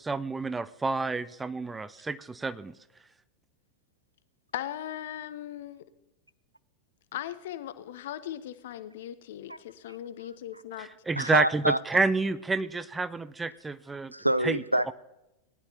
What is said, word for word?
some women are five, some women are six or sevens? Um, I think, how do you define beauty? Because for me, beauty is not... Exactly, but can you can you just have an objective uh, take on